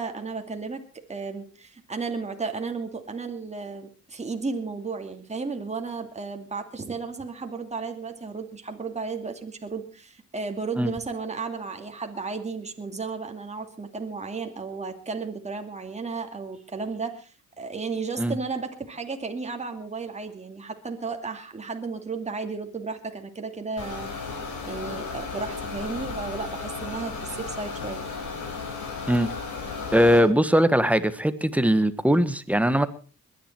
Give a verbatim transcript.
أنا باكلمك آمم، أنا اللي معت أنا اللي مط أنا ال في إيدي الموضوع يعني فاهم؟ اللي هو أنا آآ بعتّ رسالة مثلًا حابة أرُد عليها دلوقتي هارُد، مش حابة أرُد عليها دلوقتي مش هارُد، آآ بارُد إمم. مثلًا وأنا قاعدة مع أي حد عادي، مش ملزمة بقى إن أنا أقعد في مكان معيّن أو أتكلم بطريقة معيّنة أو الكلام ده، آآ يعني just إن إمم. أنا باكتب حاجة كإني قاعدة على الموبايل عادي، يعني حتى أنت وقت ح لحد ما ترُد عادي رُد براحتك، أنا كده، كده يعني أ براحتي فاهمني؟ فلأ باحس إنها في الsafe side شوية. إمم. آآ بُصّي هاقول لِك على حاجة، في حتّة الcalls يعني أنا م